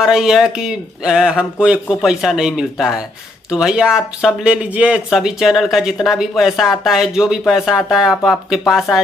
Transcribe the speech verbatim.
आ रही है कि हमको एक को पैसा नहीं मिलता है। तो भैया आप सब ले लीजिए, सभी चैनल का जितना भी पैसा आता है, जो भी पैसा आता है आप आपके पास आ